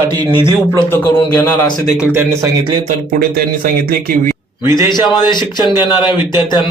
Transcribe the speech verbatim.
निधी उपलब्ध करून घेणार असे देखील त्यांनी सांगितले. तर पुढे त्यांनी सांगितले की विदेशामध्ये शिक्षण घेणाऱ्या विद्यार्थ्यांना